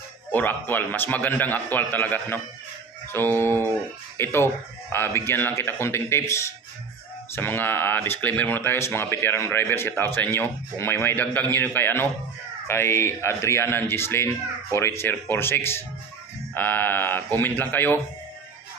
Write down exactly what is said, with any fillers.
or actual. Mas magandang actual talaga, no? So ito, uh, bigyan lang kita konting tips sa mga uh, disclaimer muna tayo sa mga veteran driver. Shout out sa inyo. Kung may may dagdag niyo kay ano, kay Adriana Gislin four eight zero four six, uh, comment lang kayo.